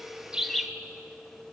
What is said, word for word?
(no speech)